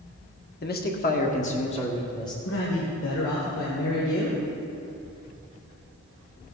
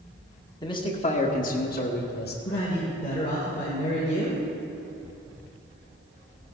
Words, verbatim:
The mystic fire consumes our weakness. Granny, better off if I married you.